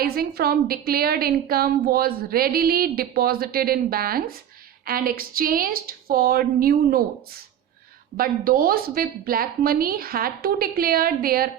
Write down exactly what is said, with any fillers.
arising from declared income was readily deposited in banks and exchanged for new notes. But those with black money had to declare their